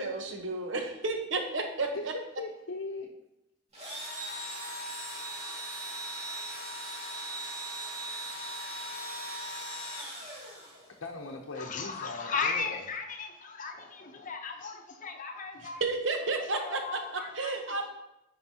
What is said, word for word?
What the hell she doing? I kind of want to play a beat song. I didn't, I didn't do, I didn't do that. I wanted to take. I heard that.